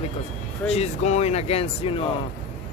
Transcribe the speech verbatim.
because Crazy. she's going against, you know,